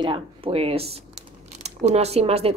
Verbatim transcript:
Mira, pues uno así más de